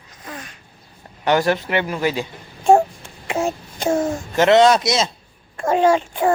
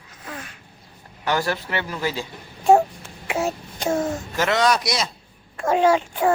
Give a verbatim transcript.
હવે સબસ્ક્રાઇબ નું કહી દે કરો કે કરો તો